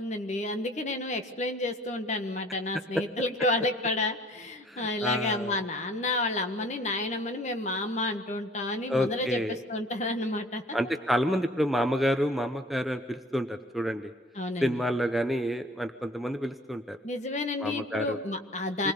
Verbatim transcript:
ఉందండి. అందుకే నేను ఎక్స్‌ప్లెయిన్ చేస్తూ ఉంటాననమాట నా స్నేహితులకి వాళ్ళకి కూడా. ఆహ్, ఇలాగ మా ఆ! నాన్న వాళ్ళ అమ్మని, నాయనమ్మని మేము మా అమ్మ అంటూ ఉంటాం అని ముందరే ఓకే. చెప్పేస్తూ ఉంటాననమాట. అంటే చాలామంది ఇప్పుడు మా అమ్మగారు, మా అమ్మగారు అని పిలుస్తూ ఉంటారు చూడండి. అవునండి. సినిమాల్లో గాని మరి కొంతమంది పిలుస్తూ ఉంటారు. మా నిజమేనండి. ఇప్పుడు అమ్మగారు. మ ఆహ్, దా హ్మ్.